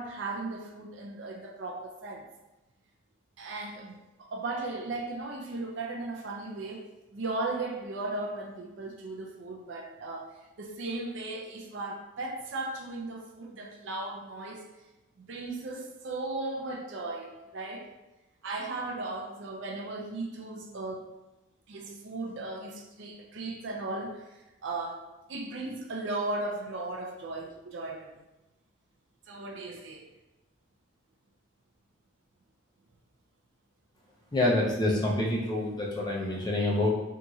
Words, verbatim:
not having the food in the, in the proper sense. And but like you know, if you look at it in a funny way, we all get weird out when people chew the food. But uh, the same way, if our pets are chewing the food, that loud noise brings us so much joy, right? I have a dog, so whenever he chews uh, his food, uh, his tre- treats and all, uh, it brings a lot of lot of joy joy to me. So what do you say? Yeah, that's that's completely true. That's what I'm mentioning about.